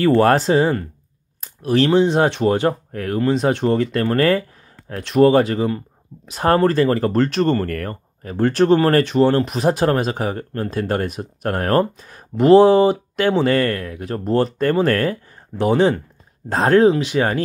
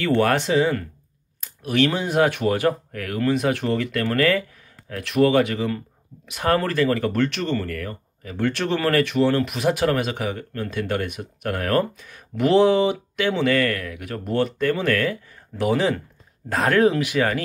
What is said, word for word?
이 what은 의문사 주어죠. 예, 의문사 주어이기 때문에 주어가 지금 사물이 된 거니까 물주구문이에요. 예, 물주구문의 주어는 부사처럼 해석하면 된다고 했었잖아요. 무엇 때문에, 그죠? 무엇 때문에 너는 나를 응시하니